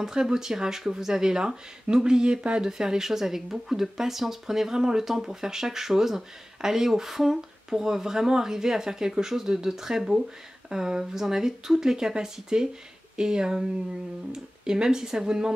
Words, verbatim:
Un très beau tirage que vous avez là. N'oubliez pas de faire les choses avec beaucoup de patience. Prenez vraiment le temps pour faire chaque chose. Allez au fond pour vraiment arriver à faire quelque chose de, de très beau. Euh, vous en avez toutes les capacités et, euh, et même si ça vous demande